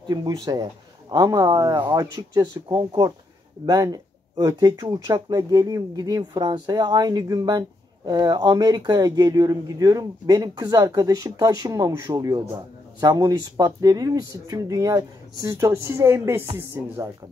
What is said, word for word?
Bursa'ya. Ama açıkçası Concorde ben öteki uçakla geleyim gideyim Fransa'ya. Aynı gün ben e, Amerika'ya geliyorum gidiyorum. Benim kız arkadaşım taşınmamış oluyor da. Sen bunu ispatlayabilir misin? Tüm dünya siz siz embesizsiniz arkadaşlar.